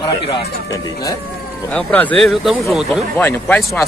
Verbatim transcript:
Arapiraca. Entendi. Né? É um prazer, viu? Tamo junto, viu? Vânia, quais são as